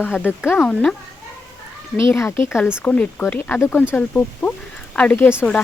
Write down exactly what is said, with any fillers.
ಅದಕ್ಕೆ ಅವನ್ನ ನೀರು ಹಾಕಿ ಕಲಿಸ್ಕೊಂಡು ಇಟ್ಕೊರಿ. ಅದಕ್ಕೊಂದು ಸ್ವಲ್ಪ ಉಪ್ಪು, ಅಡುಗೆ ಸೋಡಾ